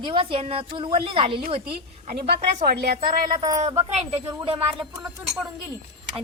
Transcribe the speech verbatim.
दिवस यांना चूल वरली झालेली होती आणि बकऱ्या सोडल्या चरायला, तर बकऱ्याने त्याच्यावर उड्या मारल्या, पूर्ण चूल पडून गेली.